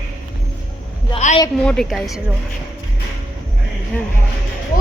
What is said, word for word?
આ એક મોટી ગાય છે જો